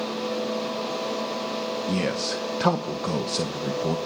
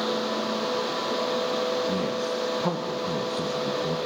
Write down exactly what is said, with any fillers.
Yes, Talk will call something important.